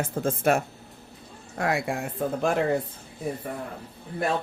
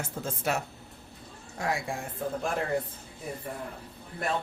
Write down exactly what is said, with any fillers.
rest of the stuff. Alright guys, so the butter is, is uh, melted.